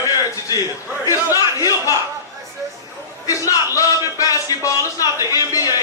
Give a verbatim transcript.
heritage is. It's not hip-hop. It's not love and basketball. It's not the N B A.